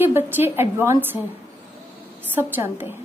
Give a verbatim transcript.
ये बच्चे एडवांस हैं, सब जानते हैं।